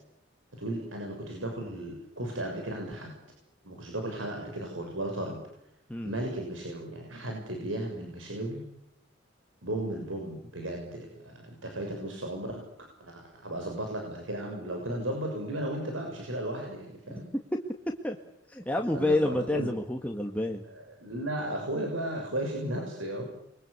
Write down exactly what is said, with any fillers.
هتقول أنا ما كنتش باكل كفتة قبل كده عند حد، ما كنتش باكل حلقة قبل كده خالص ولا طرب. مم. ملك المشاوي، يعني حد بيعمل مشاوي بوم البوم بجد. انت فايتك نص عمرك. هبقى اظبط لك بعد كده يا عم، لو كده نظبط ونجيب انا وانت بقى، مش هشيلها لوحدي يعني، فاهم؟ يا عم، لا فاهم لما نظبط تعزم ون... اخوك الغلبان. لا اخويا بقى، اخويا شيل نفسه يابا.